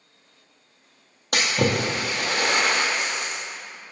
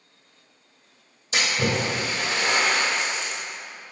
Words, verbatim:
(no speech)